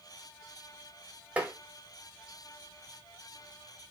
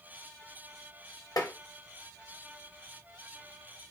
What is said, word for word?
(no speech)